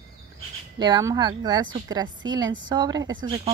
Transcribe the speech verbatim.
Le vamos a dar sucracil en sobre. Eso se